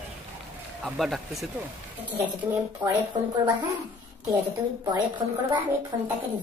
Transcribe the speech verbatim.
আব্বা ডাকতেছে তো। ঠিক আছে, তুমি পরে ফোন করবা। হ্যাঁ ঠিক আছে, তুমি পরে ফোন করবা, আমি ফোনটাকে